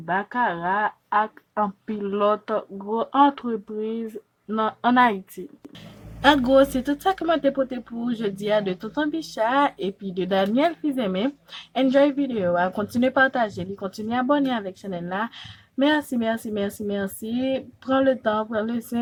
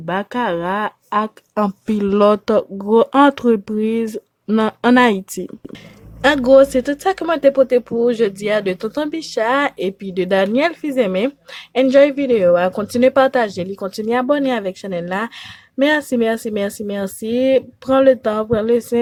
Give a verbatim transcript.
Baccarat ak an pilot gros entreprise nan, en Haïti. En gros, c'est tout ça que je t'ai porté pour aujourd'hui de Tonton Bichat et puis de Daniel Fils-Aimé. Enjoy vidéo, continuez à partager, continuez à abonner avec la chaîne là. Merci, merci, merci, merci. Prends le temps, prends le soin.